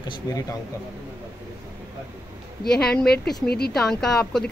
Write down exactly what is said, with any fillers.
कश्मीरी टांका, ये हैंडमेड कश्मीरी टांका आपको